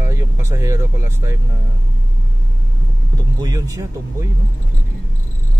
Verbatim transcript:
Uh, yung pasahero ko last time na tumboy yun siya, tumboy, no?